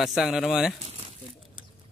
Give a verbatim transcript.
Pasang na naman ya.